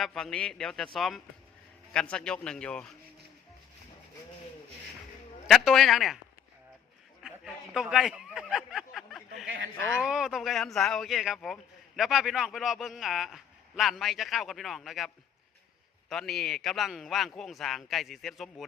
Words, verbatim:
ครับฝั่งนี้เดี๋ยวจะซ้อมกันสักยกหนึ่งอยู่จัดตัวให้ยังเนี่ยต้มไก่โอ้ต้มไก่หันษาโอเคครับผมเดี๋ยวพาพี่น้องไปรอเบิ้งอ่าล้านไม้จะเข้ากับพี่น้องนะครับตอนนี้กำลังว่างโค้งสร้างไก่สีเสร็จสมบูรณ์